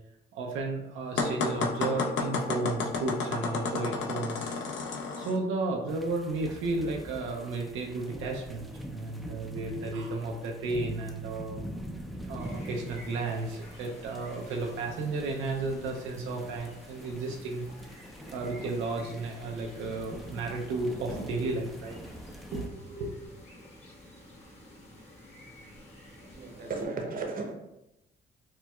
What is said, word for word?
Often, uh, strangers observe in phones, books, and mobile phones. So the observer may feel like a meditative detachment, and uh, where the rhythm of the rain and the uh, occasional glance at uh, fellow passenger enhances the sense of act- existing uh, with a large na- uh, like uh, narrative of daily life, right?